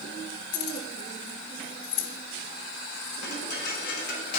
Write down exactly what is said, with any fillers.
(no speech)